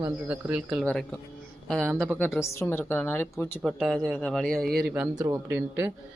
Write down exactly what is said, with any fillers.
வந்தது கிரில்கல் வரைக்கும். அந்த பக்கம் ரெஸ்ட் ரூம் இருக்கிறனால பூச்சி பட்டாது அதை வழியாக ஏறி வந்துடும் அப்படின்ட்டு